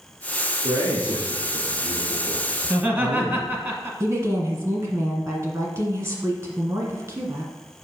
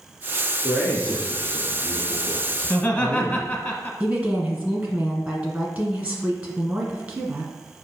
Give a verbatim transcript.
He began his new command by directing his fleet to the north of Cuba